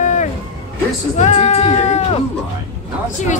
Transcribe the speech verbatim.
This is the T T A Blue Line, non-stop